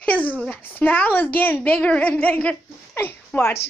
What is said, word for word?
His smile is getting bigger and bigger. Watch.